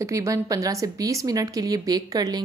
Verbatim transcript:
तकरीबन पंद्रह से बीस मिनट के लिए बेक कर लेंगे।